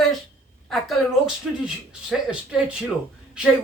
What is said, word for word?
এককালে রোগ স্টেট ছিল, সেই